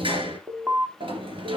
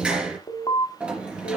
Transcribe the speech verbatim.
(no speech)